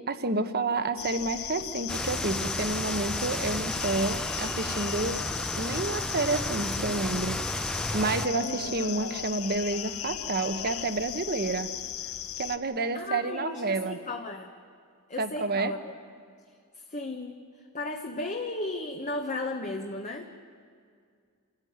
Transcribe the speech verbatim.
Assim, vou falar a série mais recente que eu vi, porque no momento eu não estou assistindo nenhuma série assim, que eu lembro. Mas eu assisti uma que chama Beleza Fatal, que é até brasileira. Que na verdade é série Ah, eu acho que eu novela. sei qual é. Eu Sabe sei qual qual é? é. Sim, parece bem novela mesmo, né?